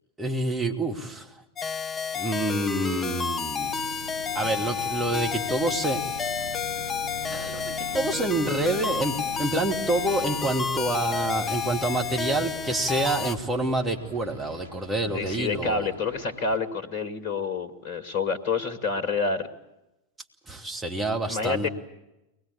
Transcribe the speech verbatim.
Eh, uf. Mm, a ver, lo, lo de que todo se... Todo se enrede, en, en plan todo en cuanto a en cuanto a material que sea en forma de cuerda o de cordel o de, de hilo. De cable, todo lo que sea cable, cordel, hilo, eh, soga, todo eso se te va a enredar. Sería bastante... Imagínate